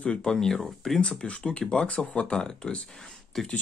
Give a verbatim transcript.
по миру. В принципе, штуки баксов хватает. То есть ты в течение